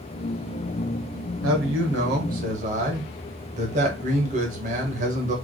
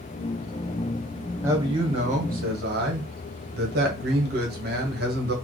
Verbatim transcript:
How do you know, says I, that that green goods man hasn't